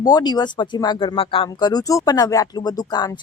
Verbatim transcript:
બહુ દિવસ પછી મારા ઘરમાં કામ કરું છું, પણ હવે આટલું બધું કામ